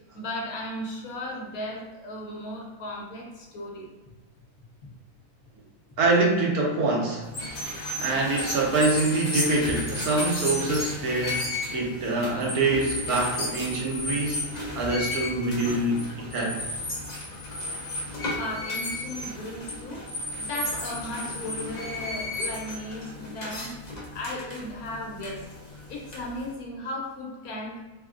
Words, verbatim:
but I'm sure there's a more complex story. I looked it up once and it's surprisingly difficult. Some sources date it uh, dates back to ancient Greece, others to medieval Italy. Uh, ancient Greece too. That's a much older lineage than I would have guessed. It's amazing how food can